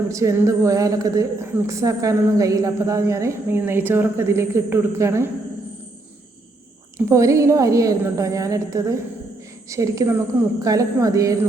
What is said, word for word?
പിടിച്ച് വെന്ത് പോയാലൊക്കെ ഇത് മിക്സാക്കാനൊന്നും കഴിയില്ല. അപ്പോൾ അതാണ് ഞാൻ ഈ നെയ്ച്ചോറൊക്കെ ഇതിലേക്ക് ഇട്ട് കൊടുക്കുകയാണ്. അപ്പോൾ ഒരു കിലോ അരിയായിരുന്നു കേട്ടോ ഞാനെടുത്തത്. ശരിക്കും നമുക്ക് മുക്കാലൊക്കെ മതിയായിരുന്നു